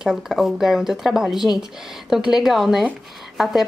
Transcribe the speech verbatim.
que é o lugar onde eu trabalho, gente. Então, que legal, né? Até